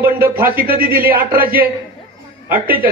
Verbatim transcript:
बंड फाशी कधी दिली? अठराशे अठ्ठेचाळीस